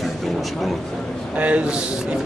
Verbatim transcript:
As